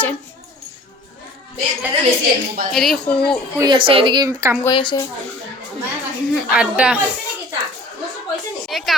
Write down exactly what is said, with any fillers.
হেৰি শু শুই আছে, এদিকে কাম কৰি আছে। আড্ডা